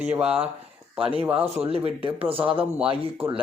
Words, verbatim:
பெரியவா பணிவா சொல்லிவிட்டு பிரசாதம் வாங்கி கொள்ள